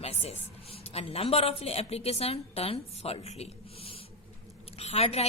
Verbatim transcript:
message and number of application turned faulty. Hard drive